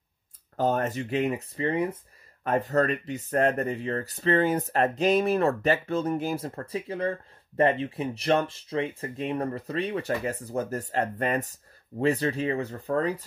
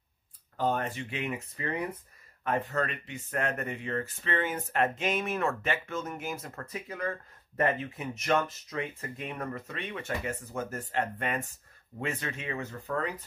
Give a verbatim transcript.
uh, as you gain experience. I've heard it be said that if you're experienced at gaming or deck building games in particular, that you can jump straight to game number three, which I guess is what this advanced wizard here was referring